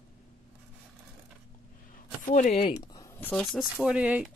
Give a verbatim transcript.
forty-eight. So is this forty-eight?